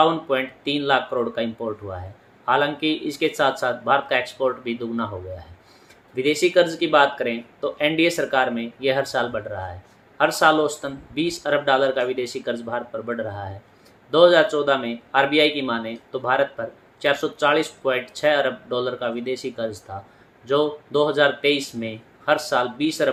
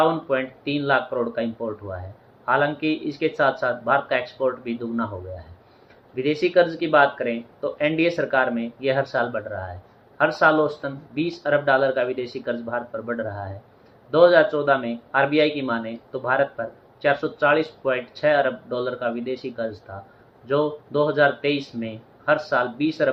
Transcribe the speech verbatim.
बावन पॉइंट तीन लाख करोड़ का इंपोर्ट हुआ है। हालांकि इसके साथ साथ भारत का एक्सपोर्ट भी दुगना हो गया है। विदेशी कर्ज की बात करें तो एनडीए सरकार में यह हर साल बढ़ रहा है। हर साल औसतन बीस अरब डॉलर का विदेशी कर्ज भारत पर बढ़ रहा है। दो हज़ार चौदह में आरबीआई की माने तो भारत पर चार सौ चालीस पॉइंट छह अरब डॉलर का विदेशी कर्ज था, जो दो हज़ार तेईस में हर साल बीस अरब